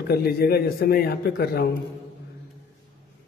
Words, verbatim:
कर लीजिएगा जैसे मैं यहाँ पे कर रहा हूँ।